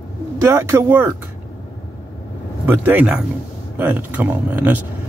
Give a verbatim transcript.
That could work. But they not gonna, man, come on, man. That's